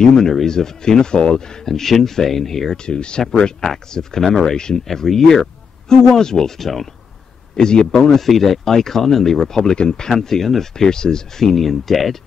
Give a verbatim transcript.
Luminaries of Fianna Fáil and Sinn Féin here to separate acts of commemoration every year. Who was Wolfe Tone? Is he a bona fide icon in the Republican pantheon of Pearse's Fenian dead?